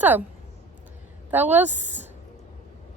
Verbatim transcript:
So that was